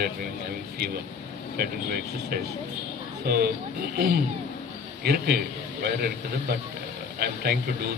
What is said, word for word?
having fever, try to do exercise. So, irukku, where irukku, but uh, I'm trying to do